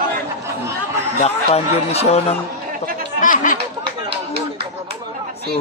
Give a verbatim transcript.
Dakpan yun ni siya ng